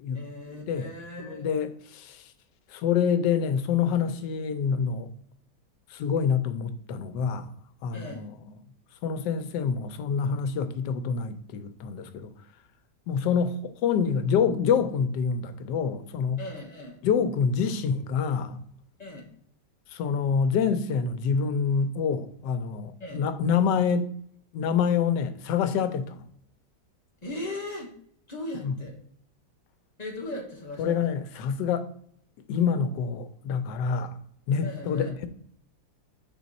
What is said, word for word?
言って、で、それでね、その話のすごいなと思ったのが、あええ、のその先生もそんな話は聞いたことないって言ったんですけど、もうその本人がジョー、ジョー君って言うんだけど、そのええ、ジョー君自身がええ、その前世の自分をあのええ、な名前、名前をね探し当てたの。ええ、どうやっうん、てえ、どうやって探しそれがね、当てるの？さすが今の子だからネットで、ネええ、